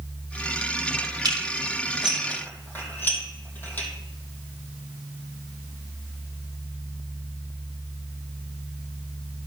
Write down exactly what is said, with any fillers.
(no speech)